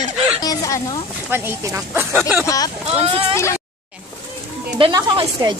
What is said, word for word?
Yan sa ano? one eighty lang. Pick up? one sixty lang. Ben, ako ka-schedule.